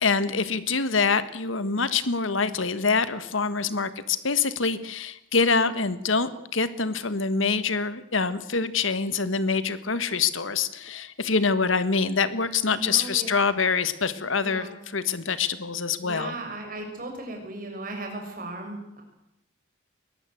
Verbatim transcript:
And if you do that, you are much more likely, that or farmers markets, basically get out and don't get them from the major um, food chains and the major grocery stores, if you know what I mean. That works not just Oh, for yeah. strawberries, but for other fruits and vegetables as well. Yeah, I, I totally agree. You know, I have a farm